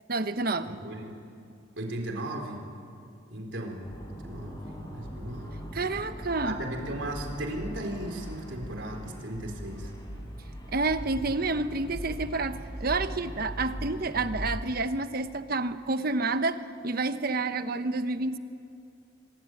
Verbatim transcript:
Não, oitenta e nove. oitenta e nove? Então, oitenta e nove, dois mil e nove. Ah, Caraca! deve ter umas trinta e cinco temporadas, trinta e seis. É, tem, tem mesmo, trinta e seis temporadas. Agora que a, a, trinta, a, a trigésima sexta tá confirmada e vai estrear agora em dois mil e vinte e cinco.